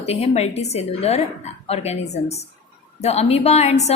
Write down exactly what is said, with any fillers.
होते हैं multi cellular organisms. The amoeba and